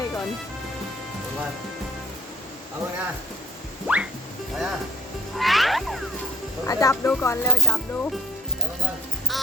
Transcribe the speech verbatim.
ก่อนเอาไว้นะไปนะอ่ะจับดูก่อนเร็วจับดู